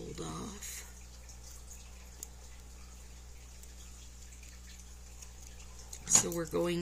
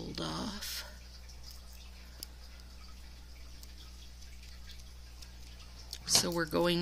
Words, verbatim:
pulled off. So we're going